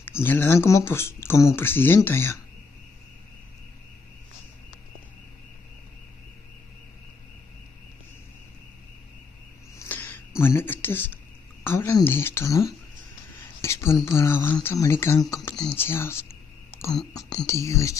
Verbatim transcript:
Ya la dan como, como presidenta ya. Bueno, este es, hablan de esto, ¿no? Expone por Advanced American Competencies con U S